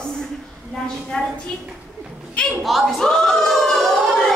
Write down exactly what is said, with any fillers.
Nationality? English.